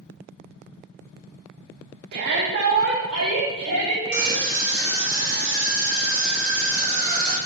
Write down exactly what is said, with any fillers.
Ten dollars? Are you kidding me?